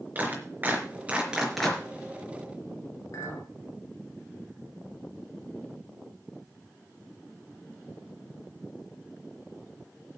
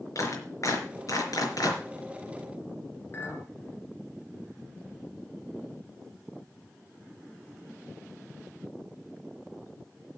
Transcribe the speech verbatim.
(no speech)